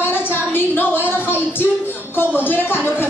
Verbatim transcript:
Para charming no era fighting Congo to the kind of